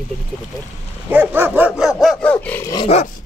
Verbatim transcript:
далеко попал.